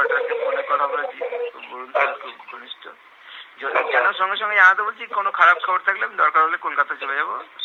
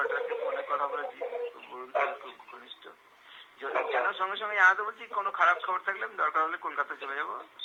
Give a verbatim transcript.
মনে করা হবে খুব ঘনিষ্ঠ। জানার সঙ্গে সঙ্গে জানাতে বলছি, কোনো খারাপ খবর থাকলে আমি দরকার হলে কলকাতা চলে যাবো।